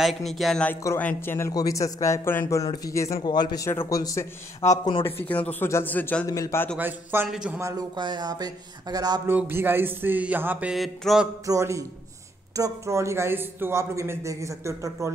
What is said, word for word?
Like नहीं किया है लाइक करो एंड चैनल को भी सब्सक्राइब करो एंड बेल नोटिफिकेशन को ऑल पे सेट रखो, जिससे आपको नोटिफिकेशन दोस्तों जल्द से जल्द मिल पाए। तो गाइस फाइनली जो हमारे लोगों का है यहाँ पे, अगर आप लोग भी गाइस यहाँ पे truck trolley truck trolley guys तो आप लोग इमेज देख ही सकते हो। Truck trolley